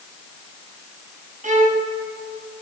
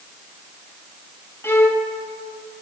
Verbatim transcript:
(no speech)